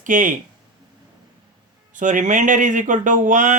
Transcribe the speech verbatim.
k. So remainder is equal to one.